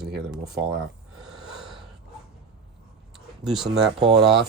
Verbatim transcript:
in here that will fall out. Loosen that, pull it off.